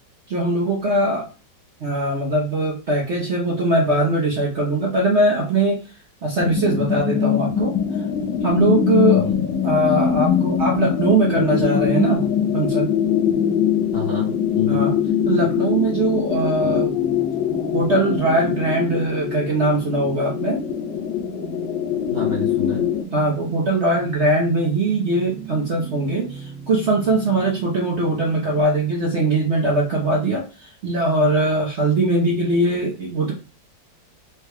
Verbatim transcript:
जो हम लोगों का अ, मतलब पैकेज है वो तो मैं बाद में डिसाइड कर लूँगा। पहले मैं अपने सर्विसेज बता देता हूँ आपको। हम लोग अ, आपको आप लखनऊ में करना चाह रहे हैं ना फंक्शन? हाँ हाँ। हाँ, हम्म। तो लखनऊ में जो अ, होटल रॉयल ग्रैंड करके नाम सुना होगा आपने। हाँ मैंने सुना है। हाँ, तो होटल रॉयल ग्रैंड में ही ये फंक्शंस होंगे। कुछ फंक्शंस हमारे छोटे मोटे होटल में करवा देंगे, जैसे एंगेजमेंट अलग करवा दिया, ल- और अ, हल्दी मेहंदी के लिए वो तो